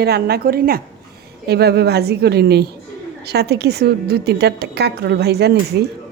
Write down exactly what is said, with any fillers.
রান্না করি না এইভাবে ভাজি করি নেই, সাথে কিছু দু তিনটা কাঁকরোল ভাইজা নিছি।